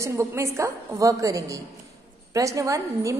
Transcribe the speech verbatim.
Book में इसका work करेंगी। प्रश्न वन, निम्न